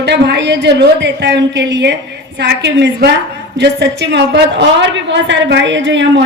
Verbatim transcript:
छोटा भाई है जो रो देता है उनके लिए, साकिब मिसबा जो सच्ची मोहब्बत, और भी बहुत सारे भाई है जो यहाँ